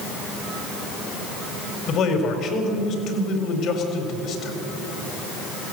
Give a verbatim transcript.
The play of our children is too little adjusted to this time.